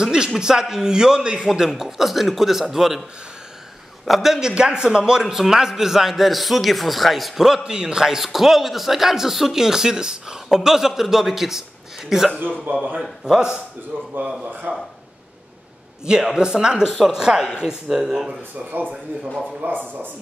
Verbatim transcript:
Das ist nicht mit Zeit in Jonei von dem Guf. Das ist der Nekudes Advorim. Auf dem geht ganze Mamorim zum Masbir sein, der Sugi von Chais Proti und Chais Kloli, das ist eine ganze Sugi in Chsidis. Ob das sagt er da wie Kitz. Das ist auch bei Baheim. Was? Das ist auch bei Chai. Ja, aber das ist eine andere Sorte Chai. Aber das ist eine Chalsa, in der Verwaffe lassen,